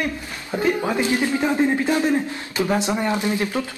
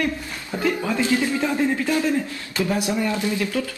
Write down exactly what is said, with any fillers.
Hadi, hadi getir bir daha dene, bir daha dene. Dur ben sana yardım edeyim, tut.